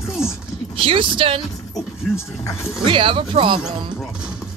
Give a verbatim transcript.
Houston, we have a problem.